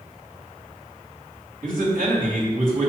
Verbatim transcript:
It is an entity with which